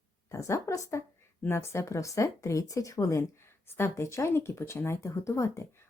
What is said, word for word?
Та запросто. На все про все тридцять хвилин. Ставте чайник і починайте готувати.